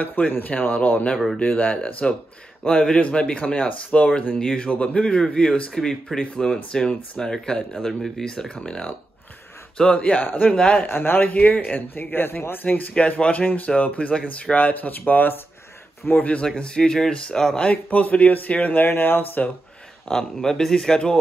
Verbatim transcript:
not quitting the channel at all, never do that. So my videos might be coming out slower than usual, but movie reviews could be pretty fluent soon with Snyder Cut and other movies that are coming out. So yeah, other than that, I'm out of here, and thank you guys, yeah, thanks, thanks you guys for watching. So please like and subscribe, Such Boss, for more videos like this in the future. Um, I post videos here and there now, so um, my busy schedule